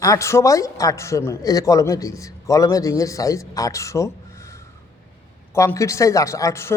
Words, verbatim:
আটশো বাই আটশো M M, এই যে কলমের রিং, কলমের রিংয়ের সাইজ আটশো, কংক্রিট সাইজ আটশো